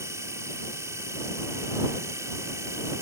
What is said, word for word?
(no speech)